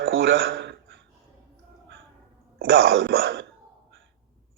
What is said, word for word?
cura da alma.